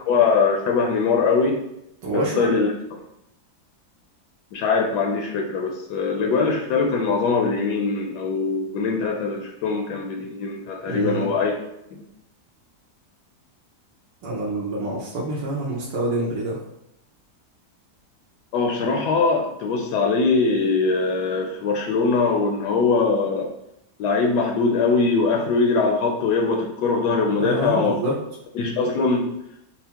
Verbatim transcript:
هو شبه نيمار قوي، هو بس شوية. مش عارف، ما عنديش فكرة، بس الأجوال اللي شفتها له كان معظمها باليمين، أو جولين تلاتة اللي شفتهم كان باليمين، فتقريبا هو أي. أنا اللي معصبني فعلا مستوى ديمبلي ده. هو بصراحة تبص عليه آه، في برشلونة، وإن هو لعيب محدود قوي، وآخره يجري على الخط ويخبط الكرة في ظهر المدافع اه وما بالظبط. فيش أصلا.